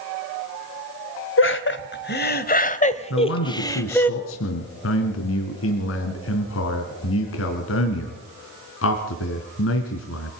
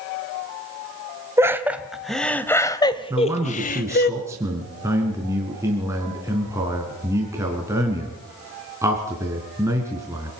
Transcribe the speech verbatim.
No wonder the two Scotsmen named the new inland empire New Caledonia after their native land.